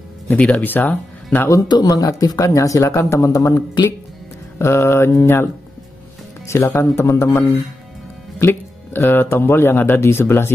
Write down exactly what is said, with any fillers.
Ini tidak bisa. Nah, untuk mengaktifkannya silakan teman-teman klik uh, nyal silakan teman-teman klik uh, tombol yang ada di sebelah sini.